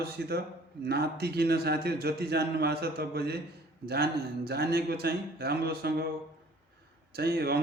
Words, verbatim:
सित नातिकिन साथीहरु जति जान्नु भएको छ तपाईले जान जानेको चाहिँ राम्रोसँग चाहिँ